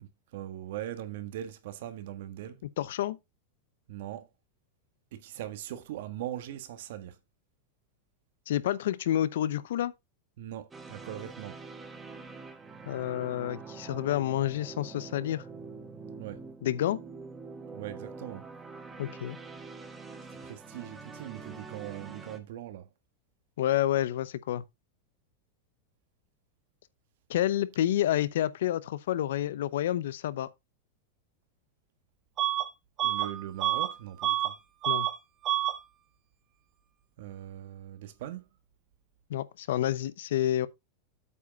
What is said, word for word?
Euh, ouais, dans le même D E L, c'est pas ça, mais dans le même D E L. Un torchon? Non. Et qui servait surtout à manger sans se salir. C'est pas le truc que tu mets autour du cou là? Non, la collerette, non. Euh, qui servait à manger sans se salir? Ouais. Des gants? Ouais, exactement. Ok. Prestige et tout, il mettait des gants, des gants blancs là. Ouais, ouais, je vois c'est quoi. Quel pays a été appelé autrefois le, roya- le royaume de Saba? Le, le Maroc? Non, pas du Non, tout. Euh, L'Espagne? non, c'est en Asie, c'est